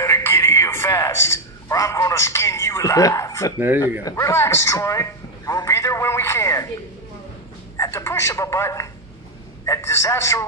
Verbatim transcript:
Better get here fast, or I'm gonna skin you alive. There you go. Relax, Troy. We'll be there when we can. At the push of a button, at disaster